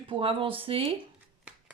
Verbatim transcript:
Pour avancer,